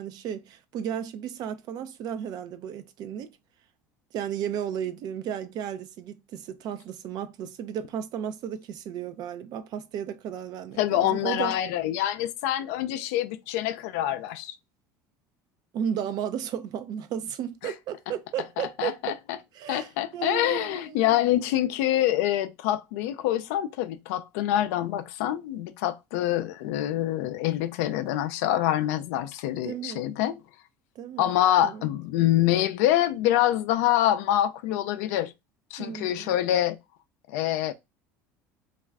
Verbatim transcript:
Yani şey, bu gerçi bir saat falan sürer herhalde bu etkinlik. Yani yeme olayı diyorum. Gel geldisi gittisi tatlısı matlısı bir de pasta masta da kesiliyor galiba. Pastaya da karar vermek Tabii lazım. O onlar da ayrı. Yani sen önce şeye bütçene karar ver. onu damada sormam lazım. Yani çünkü e, tatlıyı koysan tabii tatlı nereden baksan bir tatlı e, elli T L'den aşağı vermezler Değil seri mi? şeyde. Değil mi? Ama Yani. meyve biraz daha makul olabilir. Çünkü Hmm. şöyle e,